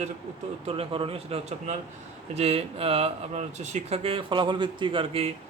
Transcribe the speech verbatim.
উত্তরণীয় করণীয় সেটা হচ্ছে আপনার যে আপনার হচ্ছে শিক্ষাকে ফলাফল ভিত্তিক আর কি